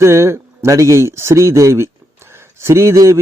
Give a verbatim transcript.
அடுத்து நடிகை ஸ்ரீதேவி. ஸ்ரீதேவி